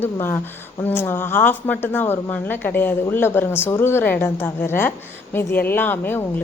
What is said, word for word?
Half மட்டும்தான் வருமானலாம் கிடையாது. உள்ளே பாருங்கள் சொருகிற இடம் தவிர மீது எல்லாமே உங்களுக்கு